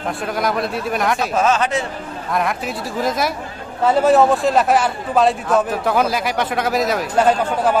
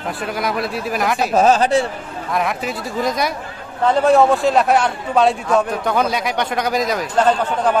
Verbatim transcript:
পাঁচশো টাকা না বলে দিয়ে দিবেন হাটে? হাটে। আর হাট থেকে যদি ঘুরে যায় তাহলে ভাই অবশ্যই লেখায় আর একটু বাড়াই দিতে হবে, তখন লেখায় পাঁচশো টাকা বেড়ে যাবে। লেখায় পাঁচশো টাকা